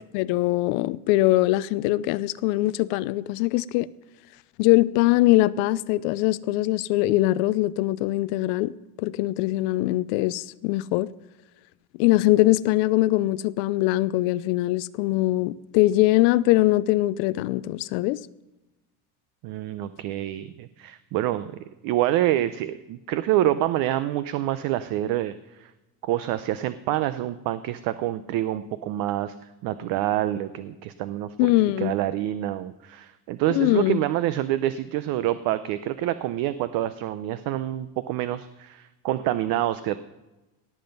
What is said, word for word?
pero, pero la gente lo que hace es comer mucho pan. Lo que pasa que es que yo el pan y la pasta y todas esas cosas las suelo, y el arroz lo tomo todo integral porque nutricionalmente es mejor. Y la gente en España come con mucho pan blanco, que al final es como te llena, pero no te nutre tanto, ¿sabes? Mm, ok. Bueno, igual eh, sí, creo que Europa maneja mucho más el hacer eh, cosas. Si hacen pan, hacen un pan que está con trigo un poco más natural, que, que está menos fortificada Mm, la harina. o- Entonces, eso es lo que me mm, llama la atención de, de sitios en Europa, que creo que la comida en cuanto a gastronomía están un poco menos contaminados que